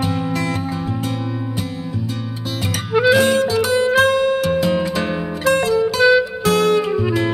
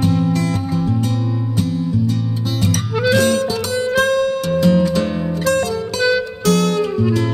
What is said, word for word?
(no speech)